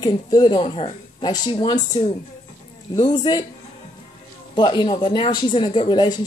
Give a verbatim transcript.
You can feel it on her. Like she wants to lose it, but you know, but now she's in a good relationship.